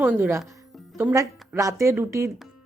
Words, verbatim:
বন্ধুরা তোমরা রাতে রুটি